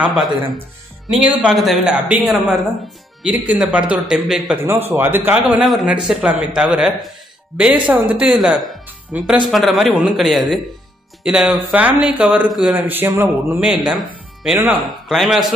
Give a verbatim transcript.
நான் பார்த்துக்கிறேன், நீங்கள் எதுவும் பார்க்க தேவையில்லை அப்படிங்கிற மாதிரி தான் இருக்குது இந்த படத்தோட டெம்ப்ளேட் பார்த்தீங்கன்னா. ஸோ அதுக்காக வேணால் அவர் நடிச்சிருக்கலாமே தவிர பேஸாக வந்துட்டு இதில் இம்ப்ரெஸ் பண்ணுற மாதிரி ஒன்றும் கிடையாது. இதில் ஃபேமிலி கவருக்கான விஷயம்லாம் ஒன்றுமே இல்லை. வேணும்னா கிளைமேக்ஸ்